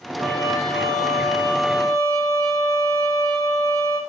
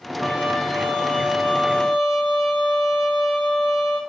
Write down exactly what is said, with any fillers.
(no speech)